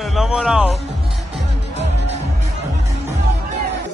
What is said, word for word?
Na moral.